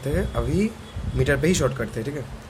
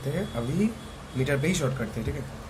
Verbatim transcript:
अभी मीटर पे ही शॉर्ट करते हैं, ठीक है।